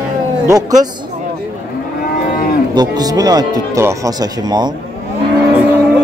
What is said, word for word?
dokuz dokuz million tuttu xas mal.